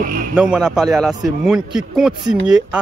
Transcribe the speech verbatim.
Non, on a parlé à la c'est moun qui continue à